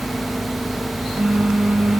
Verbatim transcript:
(no speech)